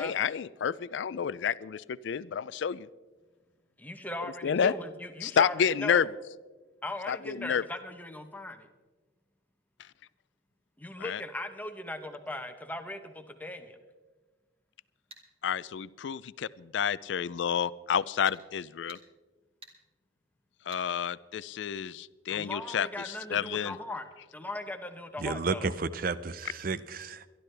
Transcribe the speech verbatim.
I, I ain't perfect. I don't know what exactly what the scripture is, but I'm gonna show you. You should already know it. You, you Stop getting know. nervous. I don't Stop get nervous. nervous. I know you ain't gonna find it. You looking, right. I know you're not gonna find it because I read the book of Daniel. All right, so we proved he kept the dietary law outside of Israel. Uh, this is Daniel chapter seven. The law ain't got nothing to do with the heart. You're looking for chapter six